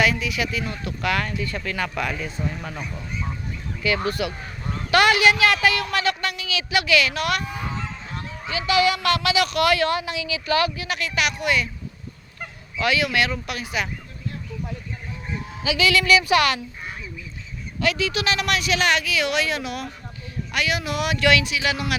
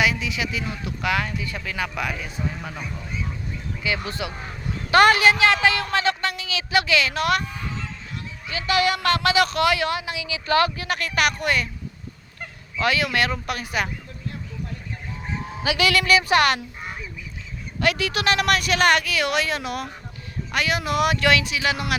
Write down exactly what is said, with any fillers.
Hindi siya tinutok ha, hindi siya pinapaalis. So, yung manok ko. Okay, busog. Tol, yan yata yung manok nangingitlog eh, no? Yun tayo yung manok ko, yun, nangingitlog. Yun nakita ko eh. O, yun, meron pang isa. Naglilimlim saan? Ay, dito na naman siya lagi, oh. Ayun, oh. Ayun, oh. Join sila nung